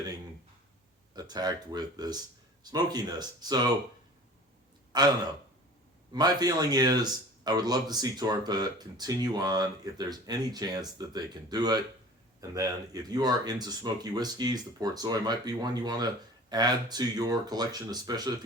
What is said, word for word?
getting attacked with this smokiness. So I don't know. My feeling is I would love to see Torpa continue on if there's any chance that they can do it. And then if you are into smoky whiskeys, the Port Soy might be one you want to add to your collection, especially if